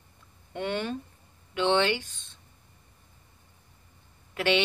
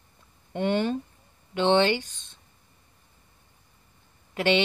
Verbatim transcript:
Um, dois, três.